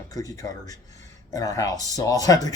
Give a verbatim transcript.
cookie cutters in our house. So all I had to